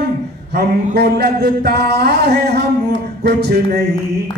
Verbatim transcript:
हमको लगता है हम कुछ नहीं